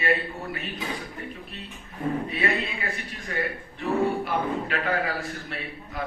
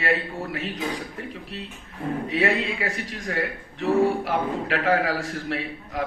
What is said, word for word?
AI को नहीं जोड़ सकते, क्योंकि एआई एक ऐसी चीज है जो आप डाटा एनालिसिस में